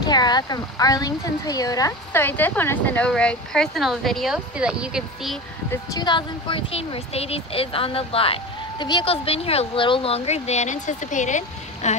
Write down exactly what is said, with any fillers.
Kara from Arlington Toyota. So I did want to send over a personal video so that you could see this two thousand fourteen Mercedes is on the lot. The vehicle's been here a little longer than anticipated. Uh,